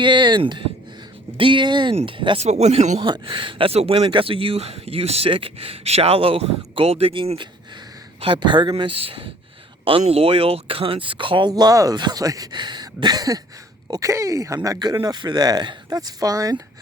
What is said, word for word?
The end. The end. That's what women want. That's what women, that's what you, you sick, shallow, gold digging, hypergamous, unloyal cunts call love. Like, okay, I'm not good enough for that. That's fine.